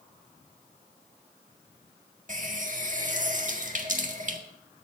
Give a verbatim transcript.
(no speech)